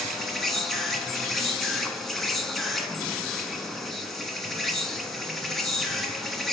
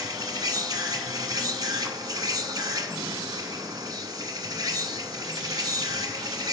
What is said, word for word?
(no speech)